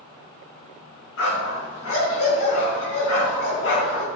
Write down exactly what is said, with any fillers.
(no speech)